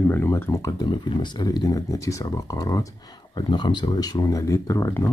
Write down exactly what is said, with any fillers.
المعلومات المقدمة في المسألة. إذن عندنا تسع بقرات، وعندنا خمسة وعشرون لتر، وعندنا